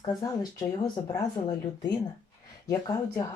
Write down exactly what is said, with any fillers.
Сказали, що його зобразила людина, яка одягала